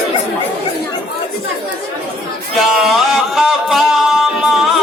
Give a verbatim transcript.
Ya